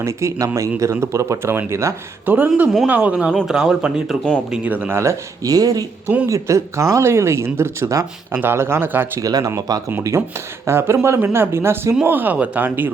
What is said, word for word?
மணிக்கு நம்ம இங்கேருந்து புறப்பட்டுற வேண்டியதான். தொடர்ந்து மூணாவது நாளும் ட்ராவல் பண்ணிகிட்ருக்கோம் அப்படிங்கிறதுனால ஏறி தூங்கிட்டு காலையில் எந்திரிச்சு தான் அந்த அழகான காட்சிகளை நம்ம பார்க்க முடியும். பெரும்பாலும் என்ன அப்படின்னா சிமோகாவை தாண்டி